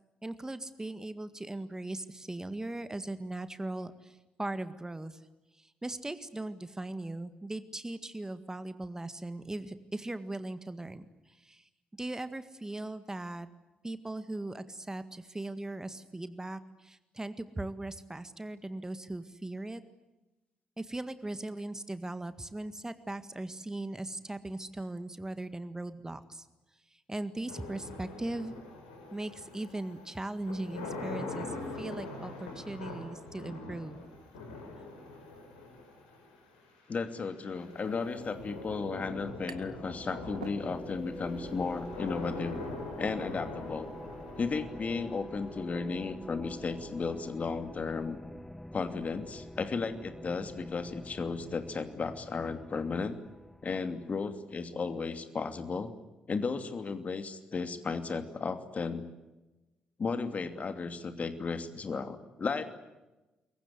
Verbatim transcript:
includes being able to embrace failure as a natural part of growth. Mistakes don't define you, they teach you a valuable lesson if, if you're willing to learn. Do you ever feel that people who accept failure as feedback tend to progress faster than those who fear it? I feel like resilience develops when setbacks are seen as stepping stones rather than roadblocks. And this perspective makes even challenging experiences feel like opportunities to improve. That's so true. I've noticed that people who handle failure constructively often becomes more innovative and adaptable. Do you think being open to learning from mistakes builds long-term confidence? I feel like it does because it shows that setbacks aren't permanent and growth is always possible. And those who embrace this mindset often motivate others to take risks as well. Life